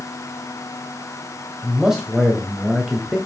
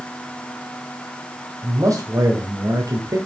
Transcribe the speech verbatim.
I must write a more I can think